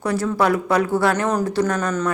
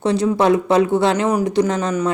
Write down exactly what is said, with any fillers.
కొంచెం పలుకు పలుకుగానే వండుతున్నాను అనమాట.